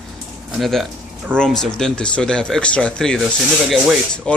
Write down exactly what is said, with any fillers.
another rooms of dentists, so they have extra three, though, so you never get wait. All